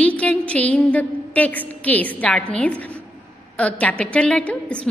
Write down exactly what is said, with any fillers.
we can change the text case. That means a capital letter, small